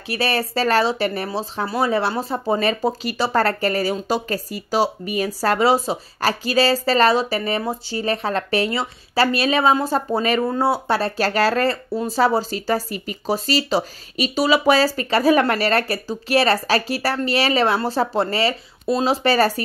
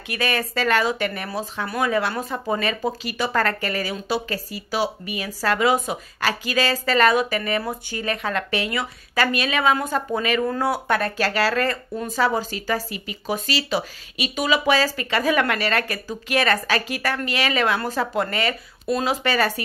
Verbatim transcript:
Aquí de este lado tenemos jamón, le vamos a poner poquito para que le dé un toquecito bien sabroso. Aquí de este lado tenemos chile jalapeño, también le vamos a poner uno para que agarre un saborcito así picosito. Y tú lo puedes picar de la manera que tú quieras. Aquí también le vamos a poner unos pedacitos